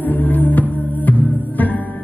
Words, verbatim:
(no speech)